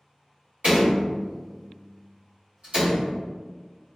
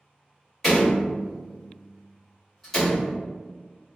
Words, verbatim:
(no speech)